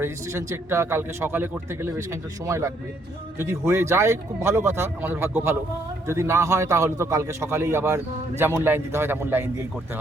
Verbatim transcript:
Registration চেকটা কালকে সকালে করতে গেলে বেশ খানিকটা সময় লাগবে। যদি হয়ে যায় খুব ভালো কথা, আমাদের ভাগ্য ভালো। যদি না হয় তাহলে তো কালকে সকালেই আবার যেমন লাইন দিতে হয় তেমন লাইন দিয়েই করতে হবে।